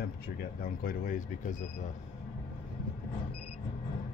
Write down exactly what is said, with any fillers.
temperature got down quite a ways because of the